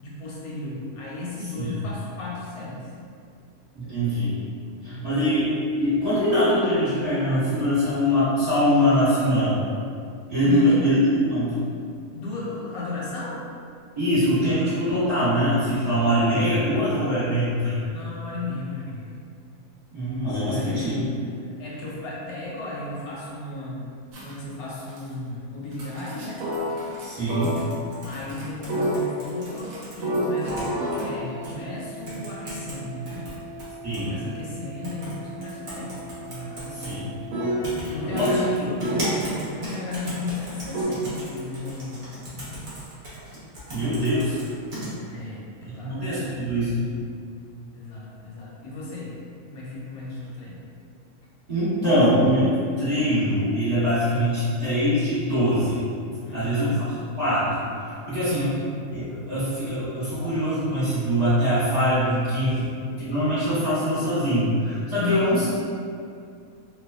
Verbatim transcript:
de posterior. Aí esses dois eu Sim, faço quatriceps. entendi. Mas e, e quanto que dá o teu treino de perna na semana, se é uma, só uma na semana? Ele dura, ele dura quanto? Du- A duração? Isso, o tempo, tipo, total, né? Assim, sei lá, uma hora e meia, duas, ou é menos ainda? Não, uma hora e meia, uma hora e meia. Hum, mas é bastante tempo. É porque eu pego, aí eu faço uma. Antes eu faço um mobilidade, né? Aí depois eu vou e começo, é, começo, tipo, aquecendo. Sim, Começo aquecendo e depois começo a pegar. sim. Então eu acho Nossa, que eu vou pegar de duzentos quilos de, de, meu de Deus. peso. É, É pesado. gigantesco tudo isso. Pesado, pesado. E você? Como é que, fica- como é que tu treina? Então, o meu treino, ele é basicamente dez de doze. Às vezes eu Uhum. faço quatro. Porque assim, eu, eu, fi- eu- eu sou curioso com esse do até a falha do quinze. Que normalmente eu faço ele sozinho. Só que eu não Uhum.